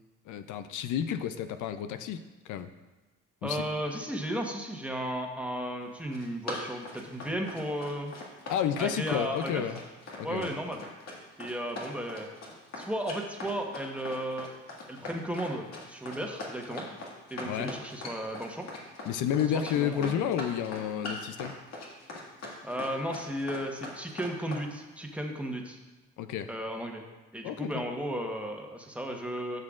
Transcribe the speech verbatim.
Euh, t'as un petit véhicule, quoi. T'as pas un gros taxi, quand même. Euh, si, si, j'ai, non, si, si, j'ai un, un, tu sais, une voiture, peut-être une B M pour. Euh, ah, une classique, quoi. Ok, ouais. Ouais, okay. ouais, normal. Et euh, bon, bah. Soit, en fait, soit elles, euh, elles prennent commande sur Uber directement, et donc ouais. je vais les chercher sur la, dans le champ. Mais c'est le même Uber que pour les humains ou il y a un autre système? euh, Non, c'est, euh, c'est Chicken Conduit. Chicken Conduit. Ok. Euh, en anglais. Et du okay. coup, bah, en gros, euh, c'est ça, ouais, je.